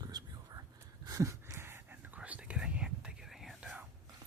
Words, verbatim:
screws me over. And of course they get a hand, they get a handout